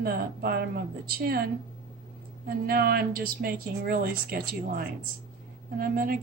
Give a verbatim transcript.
the bottom of the chin, and now I'm just making really sketchy lines. And I'm going to